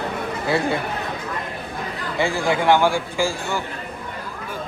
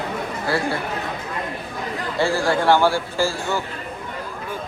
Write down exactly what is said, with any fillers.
এই যে এই যে দেখেন আমাদের ফেসবুক